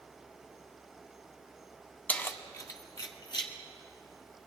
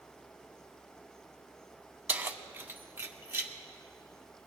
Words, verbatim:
(no speech)